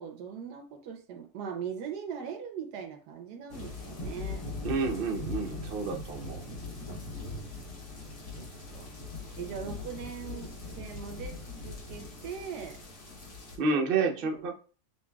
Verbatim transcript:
どんなことしても、まあ水に慣れるみたいな感じなんですかね。うんうんうん、そうだと思う。え、じゃあろくねん生まで続けて、うん、で、中学